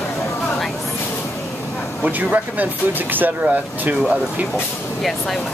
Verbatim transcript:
Nice. Would you recommend Foods Etc. to other people? Yes, I would.